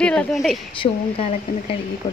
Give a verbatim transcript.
ശിവവും കാലൊക്കെ ഒന്ന് കഴുകി